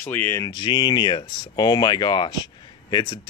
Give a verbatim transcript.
Actually ingenious. Oh my gosh. It's